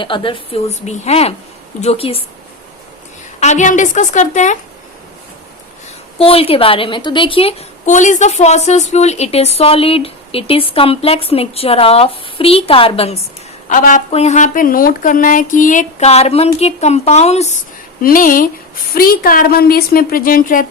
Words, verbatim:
Other fuels भी हैं जो कि आगे हम डिस्कस करते हैं कोल के बारे में। तो देखिए, coal is the fossil fuel, it is solid, it is complex mixture of free carbons. अब आपको यहाँ पे नोट करना है कि ये कार्बन के कंपाउंड्स में फ्री कार्बन भी इसमें प्रेजेंट रहते